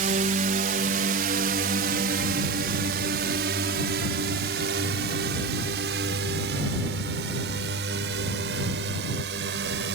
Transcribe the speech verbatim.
(no speech)